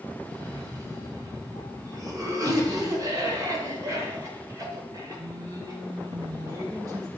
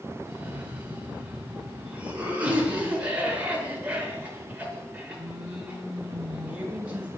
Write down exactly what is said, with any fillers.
(no speech)